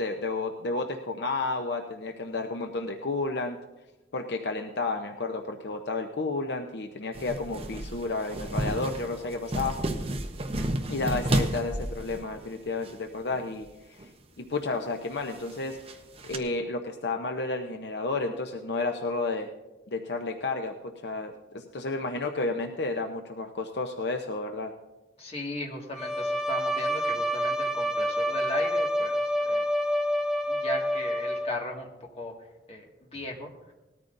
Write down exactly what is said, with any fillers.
de, de, de botes con agua, tenía que andar con un montón de coolant, porque calentaba, me acuerdo, porque botaba el coolant y tenía que ir como fisura en el radiador, yo no sé qué pasaba. Y daba ese, daba ese problema, definitivamente, ¿te acordás? Y, y pucha, o sea, qué mal. Entonces, eh, lo que estaba malo era el generador, entonces no era solo de, de echarle carga, pucha. Entonces me imagino que obviamente era mucho más costoso eso, ¿verdad? Sí, justamente eso estábamos viendo, que justamente el compresor del aire, pues, eh, ya que el carro es un poco eh, viejo,